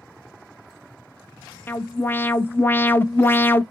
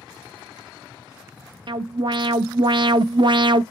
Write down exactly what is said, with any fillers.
Wow, wow, wow, wow.